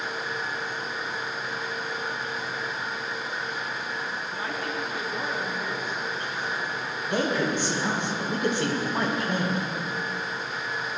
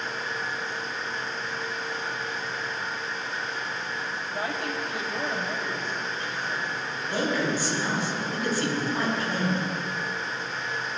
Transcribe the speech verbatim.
They couldn't see us, but we could see them quite plainly.